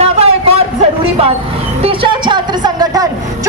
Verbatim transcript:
एक और जरूरी बात, दिशा छात्र संगठन